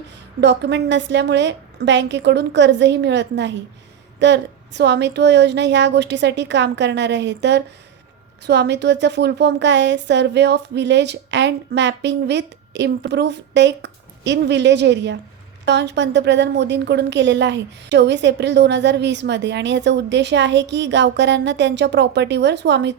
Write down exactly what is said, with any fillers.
Document नसल्यामुळे बँकेकडून कर्जही मिळत नाही. तर स्वामित्व योजना ह्या गोष्टीसाठी काम करणार आहे. तर स्वामित्वाचा फुल फॉर्म काय आहे? Survey of village and mapping with improve take in village area. Launch पंतप्रधान मोदींकडून केलेला आहे चोवीस एप्रिल दोन हजार वीसमध्ये आणि याचा उद्देश आहे की गावकऱ्यांना त्यांच्या प्रॉपर्टीवर स्वामित्व